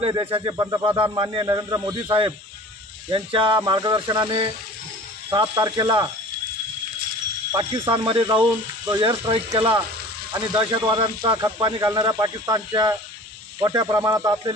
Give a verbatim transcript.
देशाचे पंतप्रधान माननीय नरेंद्र मोदी साहेब यांच्या मार्गदर्शनाने सात तारखेला पाकिस्तानमध्ये जाऊन जो एअर स्ट्राईक केला आणि दहशतवाद्यांचा खतपाणी घालणाऱ्या पाकिस्तानच्या मोठ्या प्रमाणात असलेल्या